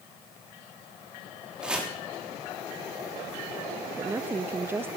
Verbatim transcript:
But nothing can just